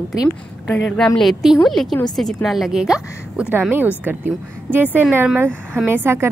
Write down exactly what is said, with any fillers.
Cream two hundred gram लेती हूँ, लेकिन उससे जितना लगेगा उतना मैं यूज़ करती हूँ। जैसे नॉर्मल हमेशा कर